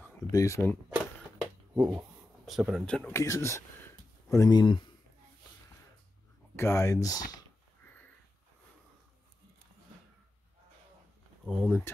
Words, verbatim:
the basement. Whoa, stepping on Nintendo cases. But I mean, guides. All Nintendo.